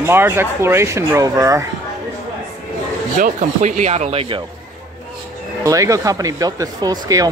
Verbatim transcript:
Mars Exploration Rover, built completely out of Lego. The Lego company built this full-scale